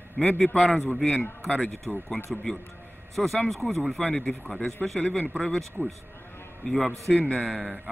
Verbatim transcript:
maybe parents will be encouraged to contribute. So some schools will find it difficult, especially even private schools. You have seen uh,